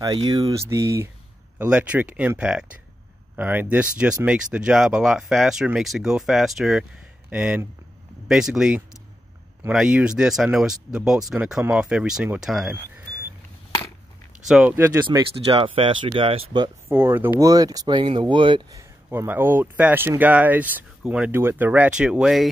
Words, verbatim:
I use the electric impact. All right, this just makes the job a lot faster, makes it go faster, and basically when I use this, I know it's, the bolt's going to come off every single time. So that just makes the job faster, guys. But for the wood, explaining the wood, or my old-fashioned guys who want to do it the ratchet way,